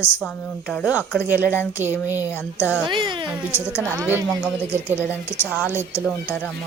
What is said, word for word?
స్వామి ఉంటాడు. అక్కడికి వెళ్ళడానికి ఏమీ అంత అనిపించదు, కానీ అలివేలు మంగమ్మ దగ్గరికి వెళ్ళడానికి చాలా ఎత్తులో ఉంటారు అమ్మ.